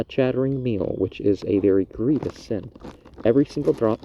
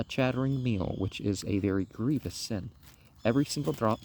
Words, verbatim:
chattering meal, which is a very grievous sin. Every single drop